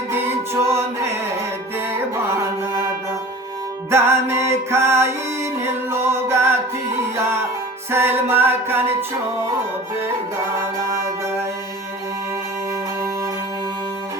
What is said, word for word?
촌에 대만하다 다메 카인일로 가티야 셀마 칸 초베